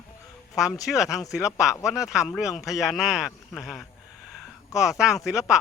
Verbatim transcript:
ความเชื่อทางศิลปะวัฒนธรรมเรื่องพญานาคนะฮะก็สร้างศิลปะ